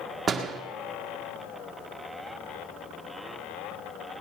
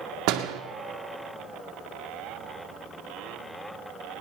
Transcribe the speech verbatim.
(no speech)